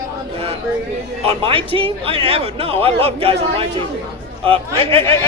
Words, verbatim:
Uh, on my team? I haven't. No, I love guys on my team. Uh, hey, hey, hey,